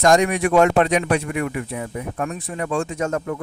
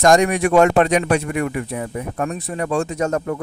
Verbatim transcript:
चारी music world present Bhojpuri YouTube channel पे coming soon है बहुत ही जल्द आप लोग